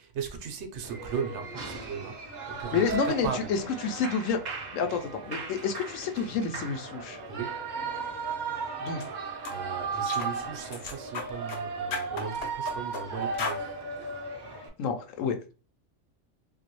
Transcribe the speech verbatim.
Est-ce que tu sais que ce clone-là, ce clone-là, on pourra Mais être non, mais tu- capable... est-ce que tu sais d'où vient. Mais attends, attends, attends. Mais est-ce que tu sais d'où viennent les cellules souches? Oui, D'où? euh, les cellules souches sont principalement, euh, on les trouve principalement dans le moelleux. Non, ouais.